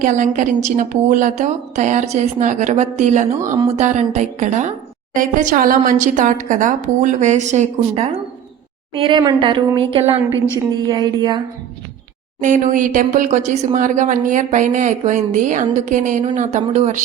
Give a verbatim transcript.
అలంకరించిన పువ్వులతో తయారు చేసిన అగరబత్తీలను అమ్ముతారంట ఇక్కడ. ఇదైతే చాలా మంచి థాట్ కదా, పువ్వులు వేస్ట్ చేయకుండా. మీరేమంటారు? మీకు ఎలా అనిపించింది ఈ ఐడియా? నేను ఈ టెంపుల్కి వచ్చి సుమారుగా వన్ ఇయర్ పైనే అయిపోయింది. అందుకే నేను, నా తమ్ముడు వర్ష